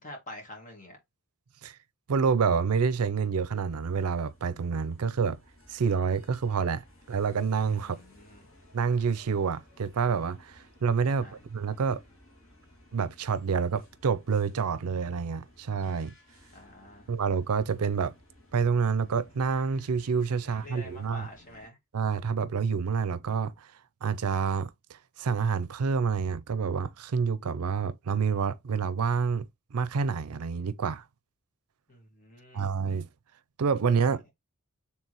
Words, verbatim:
ถ้าไปครั้งหนึ่งเนี่ยวอลโลแบบว่าไม่ได้ใช้เงินเยอะขนาดนั้นนะเวลาแบบไปตรงนั้นก็คือแบบสี่ร้อยก็คือพอแหละแล้วเราก็นั่งแบบนั่งชิวๆอ่ะเก็ตป่ะแบบว่าเราไม่ได้แบบแล้วก็แบบช็อตเดียวแล้วก็จบเลยจอดเลยอะไรเงี้ยใช่อ่าวาโลก็จะเป็นแบบไปตรงนั้นแล้วก็นั่งชิวๆช้าๆหรือว่า เรื่อยๆมากกว่าใช่ไหมใช่ถ้าแบบเราหิวเมื่อไหร่เราก็อาจจะสั่งอาหารเพิ่มอะไรเงี้ยก็แบบว่าขึ้นอยู่กับว่าเรามีเวลาว่างมากแค่ไหนอะไรอย่างนี้ดีกว่าอืใช่มแต่แบบวันเนี้ยโอเค